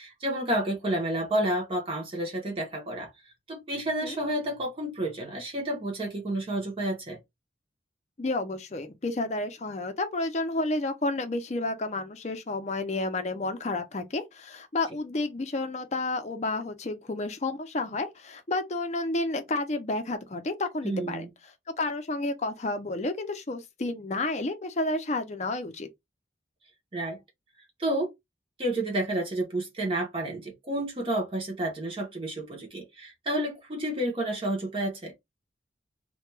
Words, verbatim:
যেমন কাউকে খোলামেলা বলা বা কাউন্সিলরের সাথে দেখা করা। তো পেশাদার হুম। সহায়তা কখন প্রয়োজন আর সেটা বোঝার কি কোনো সহজ উপায় আছে? জি, অবশ্যই। পেশাদারের সহায়তা প্রয়োজন হলে যখন বেশিরভাগ মানুষের সময় নিয়ে মানে মন খারাপ থাকে বা জি। উদ্বেগ, বিষণ্ণতা ও বা হচ্ছে ঘুমের সমস্যা হয় বা দৈনন্দিন কাজে ব্যাঘাত ঘটে তখন নিতে হুম। পারেন। তো কারো সঙ্গে কথা বললেও কিন্তু স্বস্তি না এলে পেশাদারের সাহায্য নেওয়াই উচিত। রাইট। তো কেউ যদি দেখা যাচ্ছে যে বুঝতে না পারেন যে কোন ছোট অভ্যাসটা তার জন্য সবচেয়ে বেশি উপযোগী, তাহলে খুঁজে বের করার সহজ উপায় আছে?